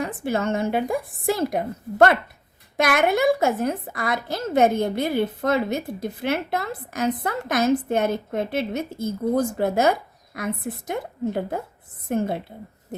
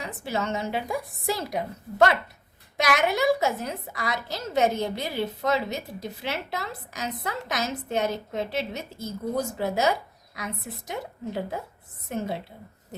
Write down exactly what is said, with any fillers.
belong under the same term, but parallel cousins are invariably referred with different terms, and sometimes they are equated with egos, brother and sister under the single term.